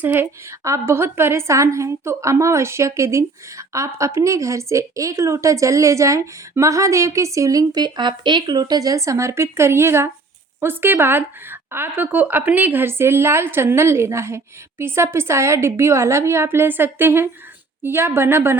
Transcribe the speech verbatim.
है आप बहुत परेशान हैं तो अमावस्या के दिन आप अपने घर से एक लोटा जल ले जाएं। महादेव की शिवलिंग पे आप एक लोटा जल समर्पित करिएगा। उसके बाद आपको अपने घर से लाल चंदन लेना है। पिसा पिसाया डिब्बी वाला भी आप ले सकते हैं या बना बना